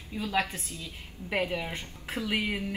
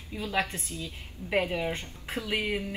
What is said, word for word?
you would like to see better, clean